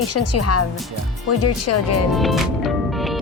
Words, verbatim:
Patience you have yeah. with your children.